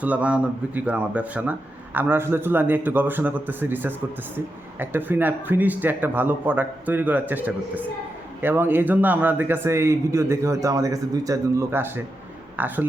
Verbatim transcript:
চুলা বানানো বিক্রি করা আমার ব্যবসা না। আমরা আসলে চুলা নিয়ে একটু গবেষণা করতেছি, রিসার্চ করতেছি, একটা ফিনা ফিনিশড একটা ভালো প্রোডাক্ট তৈরি করার চেষ্টা করতেছি। এবং এই জন্য আমাদের কাছে এই ভিডিও দেখে হয়তো আমাদের কাছে দুই চারজন লোক আসে। আসলে